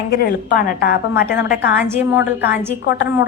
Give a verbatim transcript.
ഭയങ്കര എളുപ്പമാണ് കേട്ടോ. അപ്പം മറ്റേ നമ്മുടെ കാഞ്ചി മോഡൽ, കാഞ്ചി കോട്ടൺ മോഡൽ